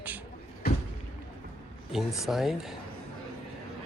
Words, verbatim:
Inside